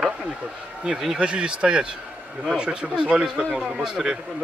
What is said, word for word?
Обратно не хочешь? Нет, я не хочу здесь стоять. Я ну, хочу отсюда свалить как можно быстрее.